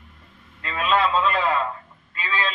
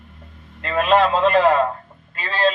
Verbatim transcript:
ನೀವೆಲ್ಲ ಮೊದಲ ಟಿವಿಯಲ್ಲಿ